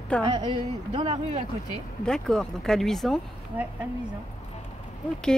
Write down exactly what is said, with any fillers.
euh, Dans la rue à côté. D'accord, donc à Luisant. Ouais, à Luisant. Ok.